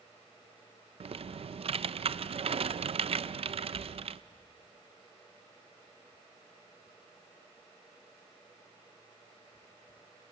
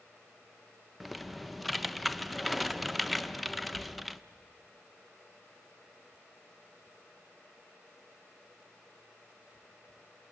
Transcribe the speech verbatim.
(no speech)